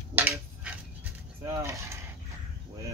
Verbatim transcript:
width, out, width.